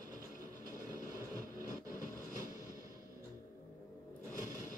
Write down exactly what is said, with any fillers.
(no speech)